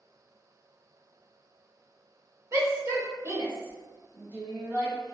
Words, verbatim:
Mister Guinness, do you like